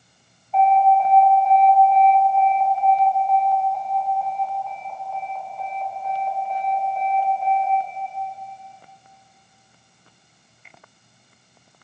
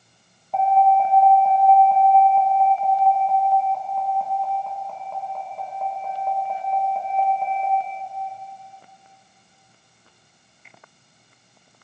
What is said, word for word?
(no speech)